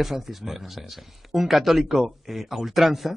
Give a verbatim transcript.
Francis Morgan. Sí, sí, sí. Un católico eh, a ultranza,